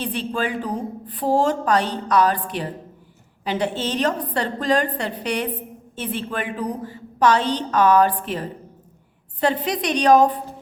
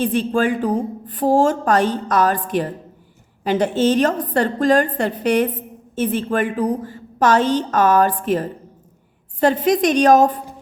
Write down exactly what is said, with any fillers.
is equal to four pi r square, and the area of circular surface is equal to pi r square. Surface area of